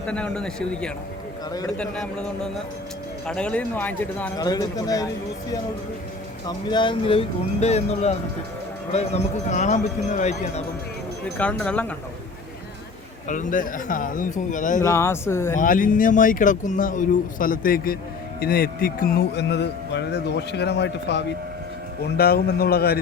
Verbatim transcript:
തന്നെ കൊണ്ട് നിക്ഷേപിക്കുകയാണ്. ഇവിടെ തന്നെ നമ്മൾ കൊണ്ടുവന്ന് കടകളിൽ നിന്ന് വാങ്ങിച്ചിട്ട് സംവിധാനം നിലവിൽ ഉണ്ട് എന്നുള്ളതാണ് ഇവിടെ നമുക്ക് കാണാൻ പറ്റുന്ന കാഴ്ചയാണ്. അപ്പം ഈ കടലിൻ്റെ വെള്ളം കണ്ടോ? കടലിൻ്റെ അതും അതായത് ഗ്ലാസ് മാലിന്യമായി കിടക്കുന്ന ഒരു സ്ഥലത്തേക്ക് ഇതിനെ എത്തിക്കുന്നു എന്നത് വളരെ ദോഷകരമായിട്ട് ഭാവി ഉണ്ടാകുമെന്നുള്ള കാര്യം